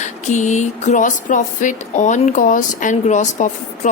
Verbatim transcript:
कि gross profit on cost and gross profit